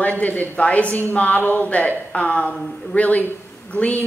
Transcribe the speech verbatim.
blended advising model that um, really gleans